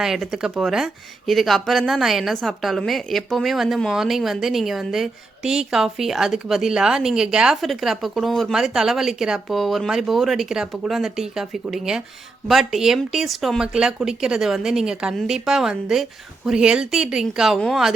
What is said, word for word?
நான் எடுத்துக்க போகிறேன். இதுக்கு அப்புறம் தான் நான் என்ன சாப்பிட்டாலுமே எப்போவுமே வந்து மார்னிங் வந்து நீங்கள் வந்து டீ காஃபி அதுக்கு பதிலாக நீங்கள் கேப் இருக்கிறப்ப கூட ஒரு மாதிரி தலைவலிக்கிறப்போ ஒரு மாதிரி போர் அடிக்கிறப்போ கூட அந்த டீ காஃபி குடிங்க. பட் எம்டி ஸ்டொமக்கில் குடிக்கிறது வந்து நீங்கள் கண்டிப்பாக வந்து ஒரு ஹெல்த்தி ட்ரிங்காகவும் அது